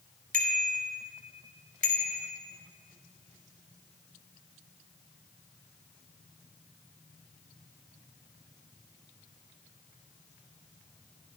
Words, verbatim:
(no speech)